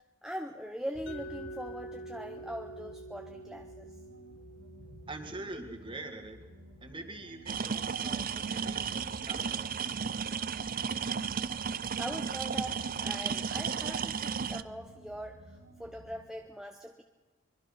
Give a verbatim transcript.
I'm really looking forward to trying out those pottery classes. I'm sure you'll be great at it. And maybe you can join a class with your sister afterwards. I would love that, and I have to see some of your photographic masterpiece.